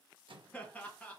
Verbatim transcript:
(no speech)